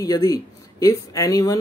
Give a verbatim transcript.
यदि if anyone